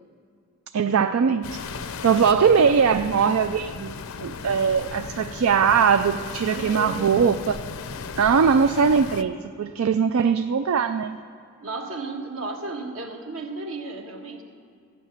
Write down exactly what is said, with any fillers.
Exatamente. Então volta e meia, morre alguém é, esfaqueado, tira queima-roupa. Não, mas não sai na imprensa, porque eles não querem divulgar, né? Nossa, eu nunca, nossa, eu nunca imaginaria, realmente.